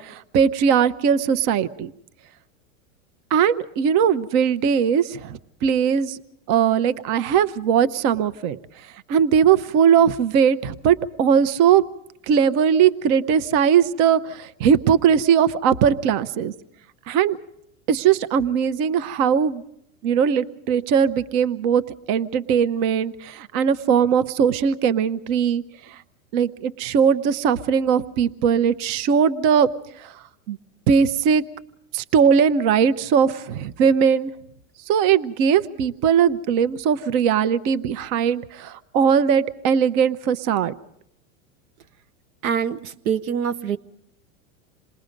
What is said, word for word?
patriarchal society. And you know, Wildays plays, uh, like I have watched some of it, and they were full of wit but also cleverly criticized the hypocrisy of upper classes. And it's just amazing how, you know, literature became both entertainment and a form of social commentary. Like it showed the suffering of people, it showed the basic stolen rights of women. So it gave people a glimpse of reality behind all that elegant facade. And speaking of